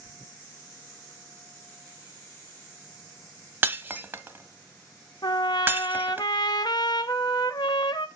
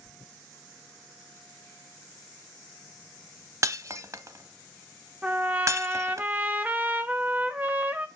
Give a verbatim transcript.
(no speech)